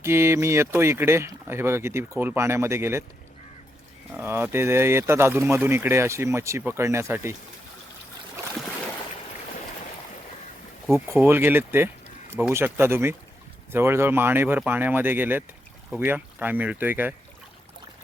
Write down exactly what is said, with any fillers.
की मी येतो इकडे, हे बघा किती खोल पाण्यामध्ये गेलेत ते, येतात अधूनमधून इकडे अशी मच्छी पकडण्यासाठी. खूप खोल गेलेत ते, बघू शकता तुम्ही, जवळजवळ मानेभर पाण्यामध्ये गेलेत. बघूया काय मिळतोय काय.